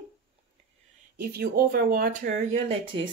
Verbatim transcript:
If you overwater your lettuce,